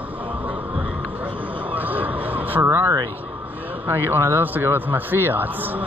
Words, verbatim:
Ferrari. I get one of those to go with my Fiats.